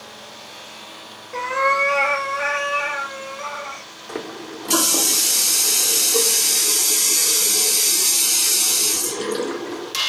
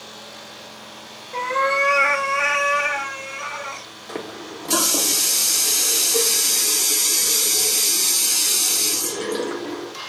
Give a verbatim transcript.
(no speech)